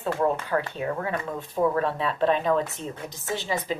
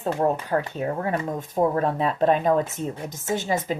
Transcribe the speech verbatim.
the World card here. We're going to move forward on that, but I know it's you. A decision has been